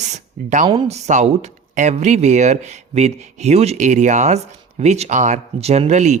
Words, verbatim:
down south everywhere with huge areas which are generally